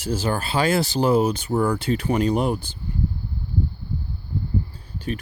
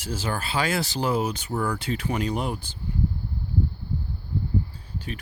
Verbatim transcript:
Is our highest loads were our two twenty loads.